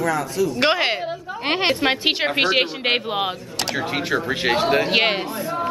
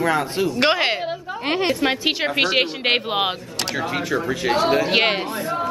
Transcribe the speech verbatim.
Round two. Go ahead. Okay, let's go. Mm-hmm. It's my teacher appreciation day vlog. It's your teacher appreciation day? Yes.